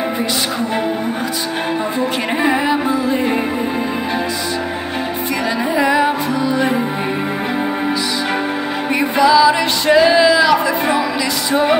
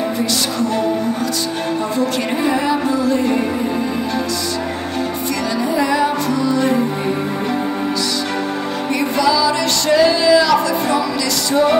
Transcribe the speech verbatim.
These chords are broken hammerless, feeling helpless, without a shelter from this soul.